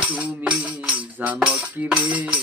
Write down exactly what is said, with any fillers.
তুমি জানো কি রে